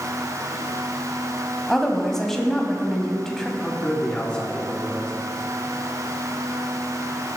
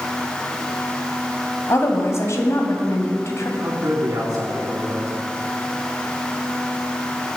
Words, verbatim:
Otherwise, I should not recommend you to try.